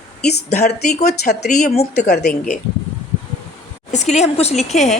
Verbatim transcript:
इस धरती को क्षत्रिय मुक्त कर देंगे। इसके लिए हम कुछ लिखे हैं।